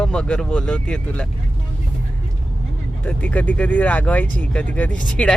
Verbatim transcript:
मगर बोलवते तुला, तर ती कधी कधी रागवायची, कधी कधी चिडायची.